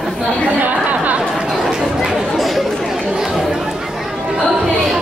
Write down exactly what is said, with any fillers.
Okay.